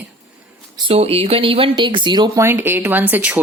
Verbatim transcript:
so you can even take zero point eight one से छोटा